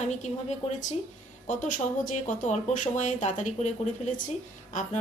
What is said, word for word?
আমি কিভাবে করেছি, কত সহজে কত অল্প সময়ে তাড়াতাড়ি করে করে ফেলেছি। আপনার